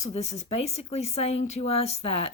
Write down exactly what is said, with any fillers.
So this is basically saying to us that